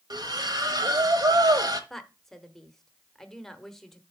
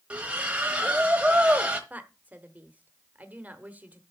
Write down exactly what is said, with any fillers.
"But," said the Beast, "I do not wish you to